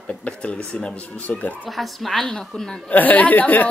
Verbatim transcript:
دكتور لقى سينا بس بسكر وحاس معلنا كنا